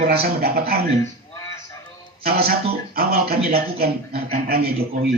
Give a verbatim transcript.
Rasa mendapat angin. Salah satu awal kami lakukan kampanye Jokowi